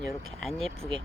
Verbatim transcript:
이렇게 안 예쁘게